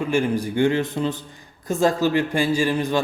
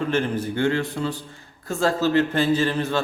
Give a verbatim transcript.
Türlerimizi görüyorsunuz. Kızaklı bir penceremiz var.